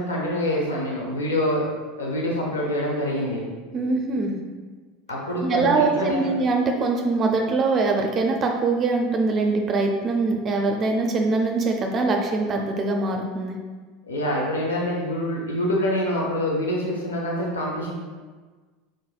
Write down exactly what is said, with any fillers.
కంటిన్యూ‌గా చేశాను నేను. వీడియో వీడియోస్ అప్‌లోడ్ చేయడం జరిగింది. హుహు. అప్పుడు ఎలా తనకి తన వచ్చింది? అంటే కొంచెం మొదట్లో ఎవరికైనా తక్కువగే ఉంటుందిలెండి ప్రయత్నం. ఎవరిదైనా చిన్న నుంచే కదా లక్ష్యం పెద్దదిగా మారుతుంది. యాహ్! ఇప్పుడేంటంటే యూట్యూబ్ యూట్యూబ్‌లో నేను అప్పుడు వీడియోస్ చూస్తున్నా కాంచెలి కాంపిటీషన్